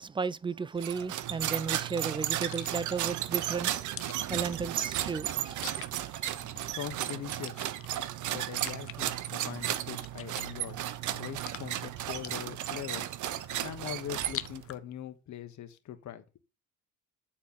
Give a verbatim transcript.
spice beautifully, and then we share a vegetable platter with different lentils too. Sounds delicious, but I'd like to combine the food I enjoy. Rice from the four flavors. I'm always looking for new places to try.